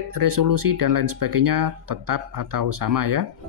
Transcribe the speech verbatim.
resolusi dan lain sebagainya tetap atau sama ya.